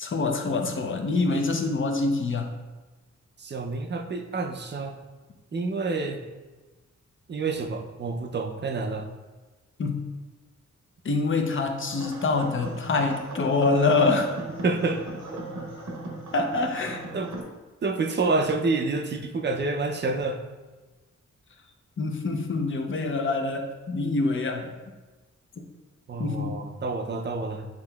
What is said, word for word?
错错错，你以为这是逻辑题啊？小明他被暗杀，因为因为什么？我不懂，太难了。嗯，因为他知道的太多了。这这不错啊，兄弟，你的题库感觉蛮强的。嗯哼哼，有备而来了，你以为啊？哦，到我了，到我了。